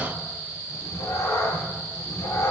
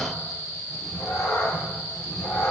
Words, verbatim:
(no speech)